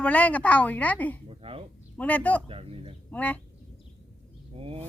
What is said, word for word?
มาแรงกับเต่าอีกแล้วดิมึงได้ตุ๊มึงได้